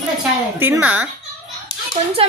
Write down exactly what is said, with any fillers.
తిన్నా కొంచెం